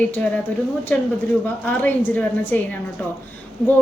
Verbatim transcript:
Rate വരാത്ത ഒരു നൂറ്റൻപത് രൂപ ആ റേഞ്ചിൽ വരുന്ന ചെയിനാണ് കേട്ടോ.